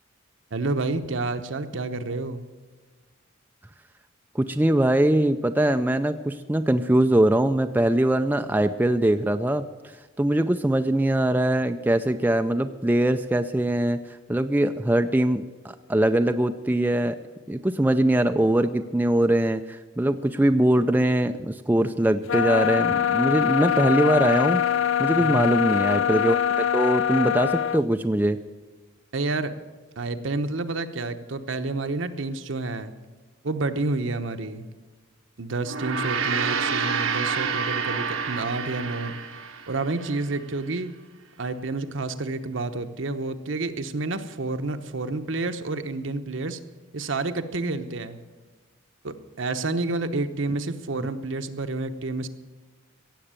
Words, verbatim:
Hello भाई, क्या हाल चाल, क्या कर रहे हो? कुछ नहीं भाई, पता है मैं ना कुछ ना कंफ्यूज हो रहा हूँ। मैं पहली बार ना आईपीएल देख रहा था, तो मुझे कुछ समझ नहीं आ रहा है कैसे क्या है। मतलब प्लेयर्स कैसे हैं, मतलब कि हर टीम अलग अलग होती है। ये कुछ समझ नहीं आ रहा, ओवर कितने हो रहे हैं, मतलब कुछ भी बोल रहे हैं, स्कोर्स लगते जा रहे हैं। मुझे मैं पहली बार आया हूँ, मुझे कुछ मालूम नहीं है आईपीएल के बारे में, तो तुम बता सकते हो कुछ मुझे? अरे यार, आईपीएल मतलब पता क्या है? तो पहले हमारी ना टीम्स जो हैं वो बटी हुई है हमारी। दस टीम्स होती हैं, एक सीज़न में दस होती है, कभी कभी क- आठ या नौ। और आपने एक चीज़ देखी होगी, आईपीएल में जो खास करके एक बात होती है वो होती है कि इसमें ना फॉरेन फॉरेन प्लेयर्स और इंडियन प्लेयर्स ये सारे इकट्ठे खेलते हैं। तो ऐसा नहीं कि मतलब एक टीम में सिर्फ फॉरेन प्लेयर्स भरे हुए हैं, एक टीम में